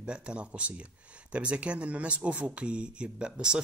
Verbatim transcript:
باء تناقصية. طب إذا كان المماس أفقي يبقى بصفة